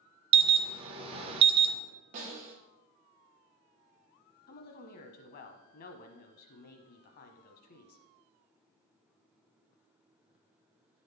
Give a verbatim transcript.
Come a little nearer to the well. No one knows who may be behind those trees.